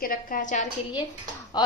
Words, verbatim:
के रखा है अचार के लिए। और